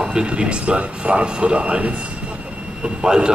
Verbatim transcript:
Bitte liebst bei Frankfurter eins und bald